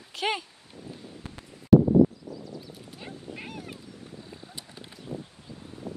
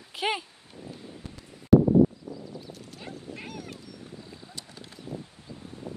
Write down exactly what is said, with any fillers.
Okay.